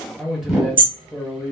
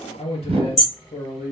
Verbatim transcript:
I went to bed thoroughly.